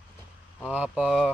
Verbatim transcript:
apa